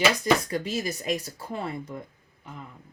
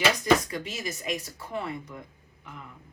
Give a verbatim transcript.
Yes, this could be this Ace of Coin, but um,